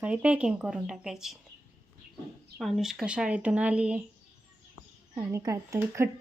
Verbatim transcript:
सकाळी पॅकिंग करून टाकायची. अनुष्का शाळेतून आली आहे आणि काहीतरी खट